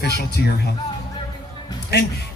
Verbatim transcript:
official to your health. And